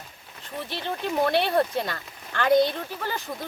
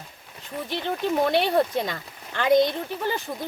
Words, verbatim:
সুজির রুটি মনেই হচ্ছে না। আর এই রুটিগুলো শুধু